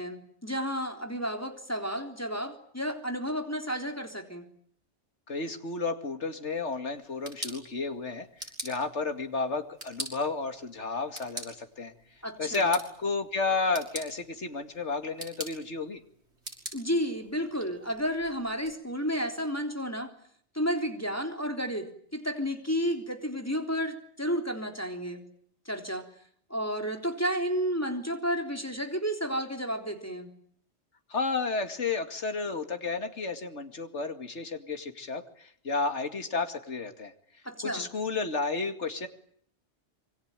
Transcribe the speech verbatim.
जहां अभिभावक सवाल, जवाब या अनुभव अपना साझा कर सकें। कई स्कूल और पोर्टल्स ने ऑनलाइन फोरम शुरू किए हुए हैं, जहां पर अभिभावक अनुभव और सुझाव साझा कर सकते हैं। वैसे अच्छा। आपको क्या क्या ऐसे किसी मंच में भाग लेने में कभी रुचि होगी? जी, बिल्कुल। अगर हमारे स्कूल में ऐसा मंच हो ना, तो मैं विज्ञान और गणित की तकनीकी गतिविधियों पर ज़रूर करना चाहेंगे चर्चा। और तो क्या इन मंचों पर विशेषज्ञ भी सवाल के जवाब देते हैं? हाँ, ऐसे अक्सर होता क्या है ना कि ऐसे मंचों पर विशेषज्ञ शिक्षक या आईटी स्टाफ सक्रिय रहते हैं। अच्छा। कुछ स्कूल लाइव क्वेश्चन